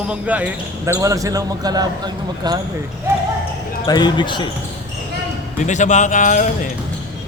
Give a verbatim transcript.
Mangga eh, dalawa lang silang magkalab ang magkahalo eh. Tahimik siya eh. Hindi na siya makakaroon eh.